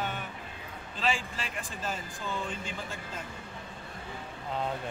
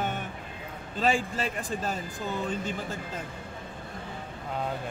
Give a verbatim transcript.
Uh, ride like a sedan, so hindi matagtag. Ah,